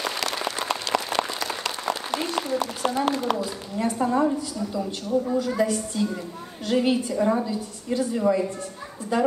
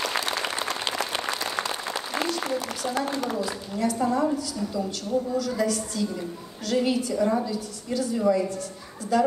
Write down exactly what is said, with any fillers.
Речь про профессионального роста. Не останавливайтесь на том, чего вы уже достигли. Живите, радуйтесь и развивайтесь. Здоровье